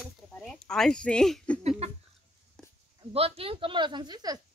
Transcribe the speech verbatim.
¿Les preparé? Ay, sí. ¿Vos tienes cómo los hiciste?